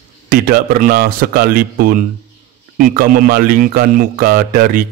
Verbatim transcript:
Tidak pernah sekalipun engkau memalingkan muka dari